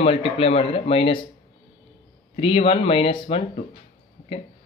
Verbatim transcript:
Multiply ಮಾಡಿದ್ರೆ minus three one minus one to. Okay,